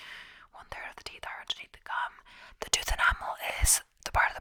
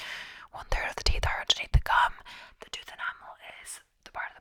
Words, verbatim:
One third of the teeth are underneath the gum. The tooth enamel is the part of the